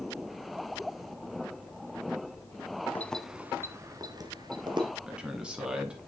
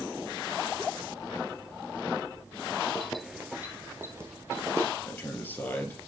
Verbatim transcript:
I turn it aside.